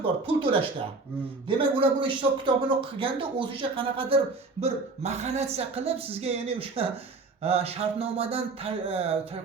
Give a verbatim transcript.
bor, pul to'lashda. Demak, ular buni hisob kitobini qilganda o'zicha qanaqadir bir maxanatsiya qilib sizga, ya'ni o'sha shartnomadan